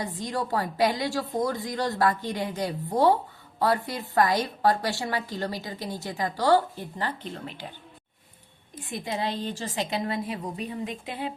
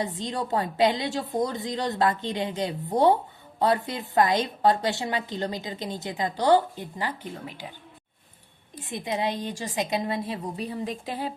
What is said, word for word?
Zero point, पहले जो four zeros बाकी रह गए वो, और फिर फाइव और क्वेश्चन मार्क किलोमीटर के नीचे था तो इतना किलोमीटर। इसी तरह ये जो सेकंड वन है वो भी हम देखते हैं।